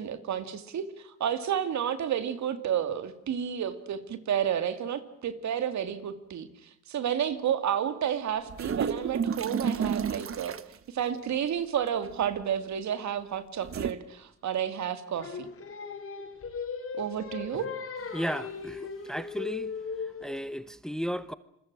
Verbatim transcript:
uh, consciously. Also, I'm not a very good uh, tea uh, p- preparer. I cannot prepare a very good tea. So when I go out, I have tea. When I'm at home, I have like uh, if I'm craving for a hot beverage, I have hot chocolate or I have coffee. Over to you. Yeah, actually, uh, it's tea or